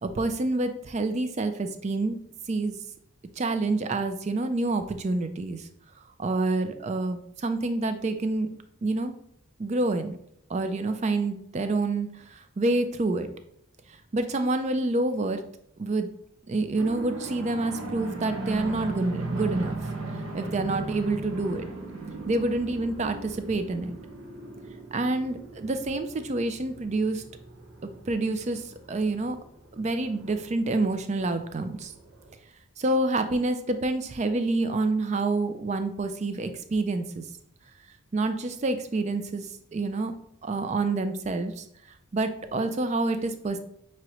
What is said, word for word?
A person with healthy self-esteem sees challenge as, you know, new opportunities, or uh, something that they can, you know, grow in, or, you know, find their own way through it. But someone with low worth would, you know, would see them as proof that they are not good, good enough if they are not able to do it. They wouldn't even participate in it. And the same situation produced produces, uh, you know, very different emotional outcomes. So happiness depends heavily on how one perceive experiences, not just the experiences, you know, uh, on themselves, but also how it is pers-